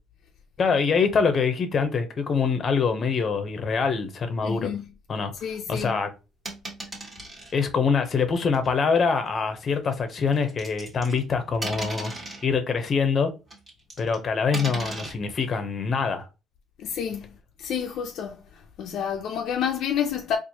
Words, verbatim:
Claro, y ahí está lo que dijiste antes, que es como un, algo medio irreal ser maduro, Ujú. ¿o no? Sí, O sí. sea, es como una, se le puso una palabra a ciertas acciones que están vistas como ir creciendo, pero que a la vez no, no significan nada. Sí, sí, justo. O sea, como que más bien eso está